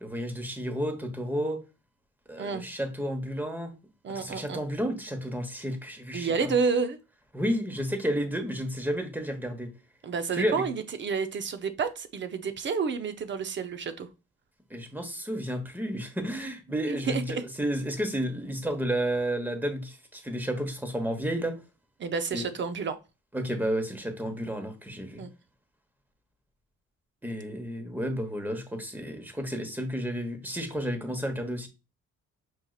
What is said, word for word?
Le voyage de Chihiro, Totoro, euh, le Mm. château ambulant. Mm, Attends, c'est le mm, château mm. ambulant ou le château dans le ciel que j'ai vu? Je Il y sais a les pas. deux. Oui, je sais qu'il y a les deux, mais je ne sais jamais lequel j'ai regardé. Bah ça Celui dépend, avec... il était, il a été sur des pattes, il avait des pieds ou il mettait dans le ciel le château? Et je m'en souviens plus. Mais je veux dire, c'est... est-ce que c'est l'histoire de la, la dame qui... qui fait des chapeaux qui se transforme en vieille, là? Et bah c'est Et... château ambulant. Ok, bah ouais, c'est le château ambulant alors que j'ai vu. Mm. Et ouais, bah voilà, je crois que c'est je crois que c'est les seuls que j'avais vus. Si, je crois que j'avais commencé à regarder aussi.